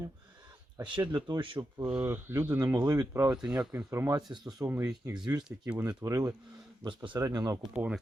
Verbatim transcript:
А ще для того, щоб люди не могли відправити ніякої інформації стосовно їхніх звірств, які вони творили безпосередньо на окупованих